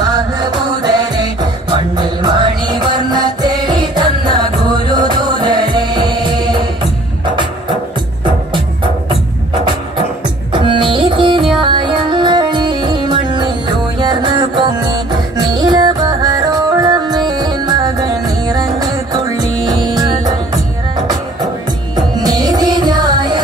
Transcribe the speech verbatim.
മണ്ണിൽ മണിവർണ്ണ തേടി തന്ന ഗുരുദൂതരെ നീതിന്യായങ്ങളീ മണ്ണിൽ ഉയർന്നു പൊങ്ങി നീലബഹരോളം മേന്മകൾ നിറഞ്ഞു തുള്ളി